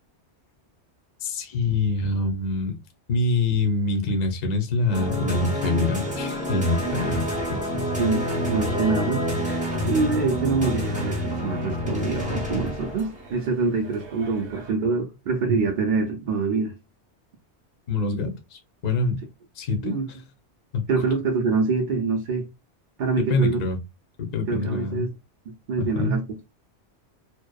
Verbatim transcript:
Sí, am, mi, mi inclinación es la, la longevidad, el mantenerme joven. Sí, más que nada. Y de hecho la mayoría de personas respondió como nosotros. El setenta y tres punto uno por ciento preferiría tener nueve vidas. Como los gatos. ¿Fueran Sí. siete? Mm, Creo que los gatos eran siete, no sé. Para mí que Depende, son los, creo. Creo que creo que depende a de la... veces Ajá. mencionan gastos.